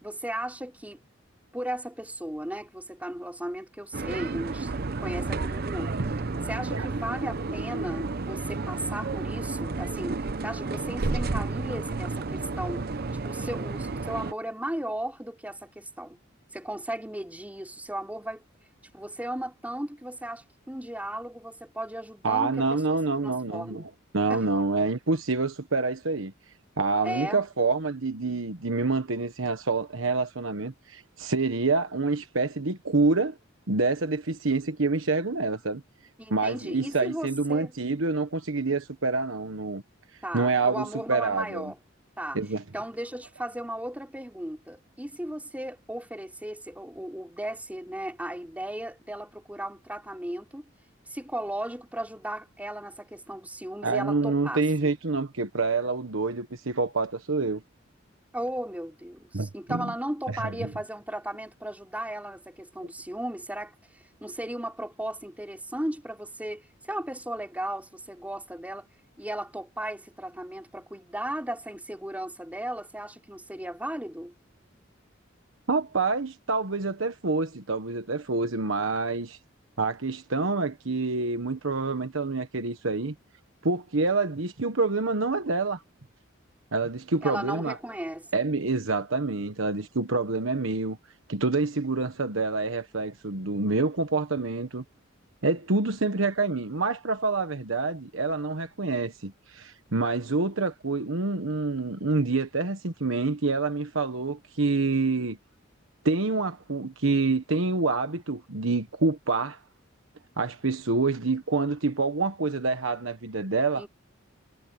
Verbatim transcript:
Você acha que por essa pessoa, né, que você tá no relacionamento, que eu sei, que a gente conhece a vida um do outro, você acha que vale a pena você passar por isso? Assim, você acha que você enfrentaria esse- essa questão? Tipo, o seu, o seu amor é maior do que essa questão. Você consegue medir isso? Seu amor vai. Tipo, você ama tanto que você acha que com diálogo você pode ir ajudando Ah, que a não, pessoa não, se não, não, não, transforme. não. Não, não, é impossível superar isso aí. A única É, forma de, de, de me manter nesse relacion- relacionamento seria uma espécie de cura dessa deficiência que eu enxergo nela, sabe? Mas entendi. E isso se aí sendo você. mantido, eu não conseguiria superar, não. Não, não é Tá, o algo amor não é superável. maior. Tá. Exato. Então, deixa eu te fazer uma outra pergunta. E se você oferecesse ou, ou- ou desse, né, a ideia dela procurar um tratamento psicológico para ajudar ela nessa questão dos ciúmes e Ah, ela não, não tem topasse? jeito não, porque para ela o doido, o psicopata sou eu. Oh, meu Deus. Então, ela não toparia fazer um tratamento para ajudar ela nessa questão do ciúme? Será que não seria uma proposta interessante para você? Se é uma pessoa legal, se você gosta dela e ela topar esse tratamento para cuidar dessa insegurança dela, você acha que não seria válido? Rapaz, talvez até fosse, talvez até fosse, mas a questão é que muito provavelmente ela não ia querer isso aí, porque ela diz que o problema não é dela. Ela diz que o Ela não problema é reconhece. me- exatamente, ela diz que o problema é meu, que toda a insegurança dela é reflexo do meu comportamento, é tudo sempre recai em mim. Mas para falar a verdade, ela não reconhece. Mas outra coisa, um, um, um dia até recentemente, ela me falou que tem uma, cu- que tem o hábito de culpar as pessoas de quando, tipo, alguma coisa dá errado na vida dela,